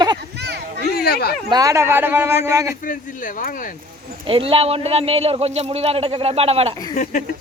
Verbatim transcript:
வாடா வாடா வாடா வாங்க வாங்க. எல்லாம் ஒன்று தான், மேலே ஒரு கொஞ்சம் முடிதான் எடுக்க கூடாது. வாடா வாடா